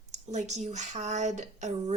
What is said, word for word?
like you had a